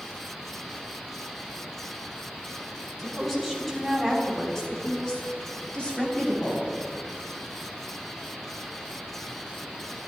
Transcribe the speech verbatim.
Suppose it should turn out afterwards that he was disreputable.